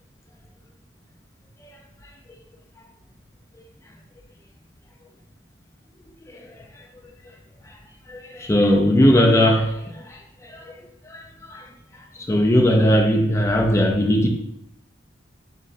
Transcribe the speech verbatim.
So would you rather so would you rather be, uh, have the ability